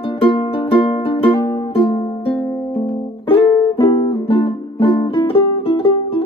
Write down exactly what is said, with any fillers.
(no speech)